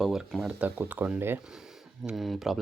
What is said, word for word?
Work ಮಾಡ್ತಾ ಕೂತ್ಕೊಂಡೆ. Problem